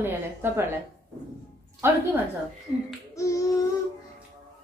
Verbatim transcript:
तपाईँहरूलाई तपाईँहरूलाई अरू के भन्छ?